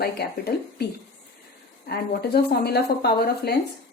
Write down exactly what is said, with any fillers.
by capital P. And what is the formula for power of lens?